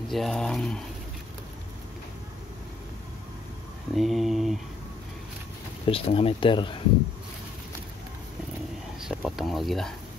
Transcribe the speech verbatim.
Diyan. Ini terus setengah meter. Eh, saya potong lagi lah.